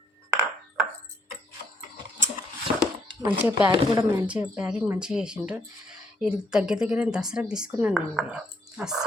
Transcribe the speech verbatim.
మంచిగా ప్యాక్ కూడా మంచిగా ప్యాకింగ్ మంచిగా చేసిండ్రు. ఇది దగ్గర దగ్గర దసరాకు తీసుకున్నాను నేను. అస్సలు